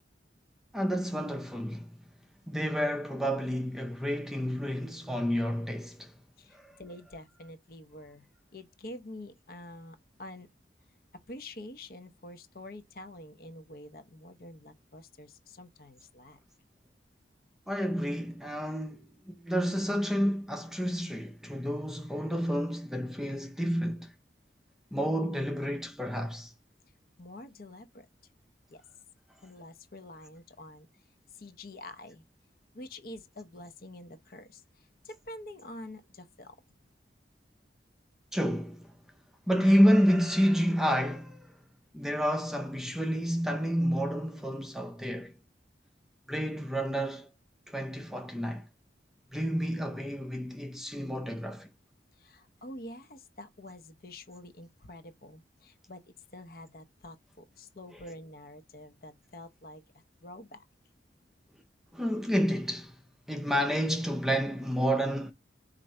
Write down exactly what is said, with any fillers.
And that's wonderful. They were probably a great influence on your taste. They definitely were. It gave me uh, an appreciation for storytelling in a way that modern blockbusters sometimes lack. I agree. Um, there's a certain artistry to those older films that feels different, more deliberate perhaps. More deliberate, yes, and less reliant on C G I, which is a blessing and a curse, depending on the film. True. But even with C G I, there are some visually stunning modern films out there. Blade Runner twenty forty-nine blew me away with its cinematography. Oh, yes, that was visually incredible, but it still had that thoughtful, slow burn narrative that felt like a throwback. Mm, It did. It managed to blend modern